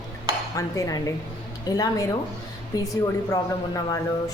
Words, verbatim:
అంతేనండి. ఇలా మీరు పీసీఓడి ప్రాబ్లం ఉన్నవాళ్ళు,